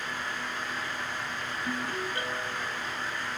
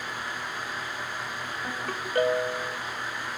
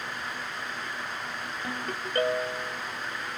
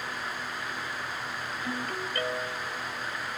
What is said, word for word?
(no speech)